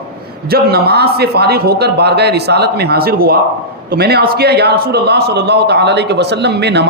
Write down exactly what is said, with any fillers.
जब नमाज से फारिग होकर बारगाह रिसालत में हाजिर हुआ तो मैंने अर्ज़ किया, या रसूल अल्लाह सल्लल्लाहु अलैहि वसल्लम में नमाज